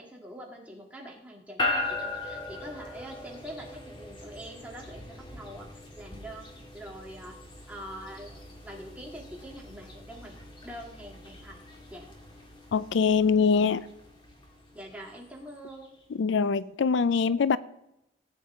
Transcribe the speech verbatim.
sẽ gửi qua bên chị một cái bản hoàn chỉnh. Chị có thể xem xét và xác nhận giùm tụi em, sau đó tụi em sẽ bắt đầu làm đơn rồi uh, và dự kiến cho chị cái ngày mà đang hoàn đơn hàng hoàn thành. Dạ. Ok em nha. Dạ rồi, em cảm ơn. Rồi, cảm ơn em. Bye bye.